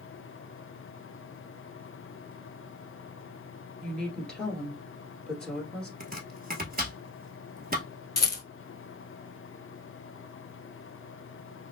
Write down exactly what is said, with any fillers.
You needn't tell him, but so it must be.